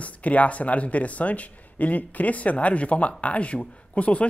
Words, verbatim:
criar cenários interessantes, ele cria cenários de forma ágil com soluções